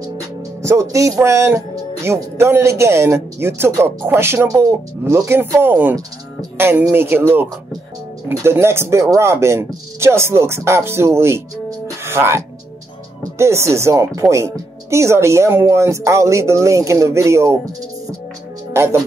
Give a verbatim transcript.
So Dbrand, you've done it again. You took a questionable looking phone and make it look, the NextBit Robin just looks absolutely hot. This is on point. These are the M ones. I'll leave the link in the video at the